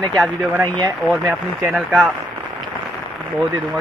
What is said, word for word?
मैंने क्या वीडियो बनाई है और मैं अपनी चैनल का बहुत ही दूंगा।